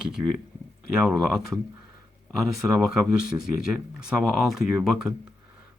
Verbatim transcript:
gibi yavrular atın. Ara sıra bakabilirsiniz gece. Sabah altı gibi bakın.